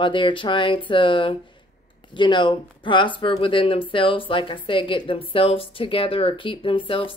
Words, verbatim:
while they're trying to, you know, prosper within themselves. Like I said, get themselves together or keep themselves